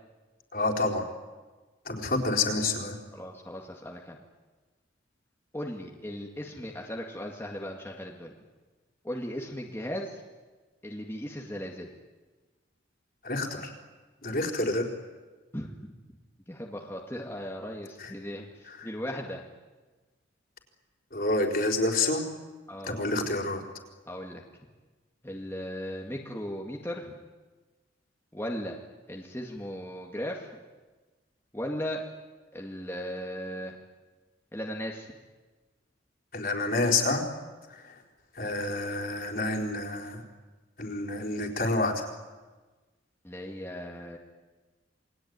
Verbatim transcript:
اه طبعا. طب اتفضل اسألني السؤال. خلاص خلاص اسالك انا. قول لي الاسم، اسالك سؤال سهل بقى نشغل الدنيا. قول لي اسم الجهاز اللي بيقيس الزلازل. هنختار. ده ريختر ده. إجابة خاطئة يا ريس، دي دي, دي الوحدة. اه الجهاز نفسه. طب اه. قول لي اختيارات. هقول لك: الميكروميتر، ولا السيزموجراف، ولا ال الأناناس. الأناناس ها. آه لا ال ال- التاني واحدة. اللي هي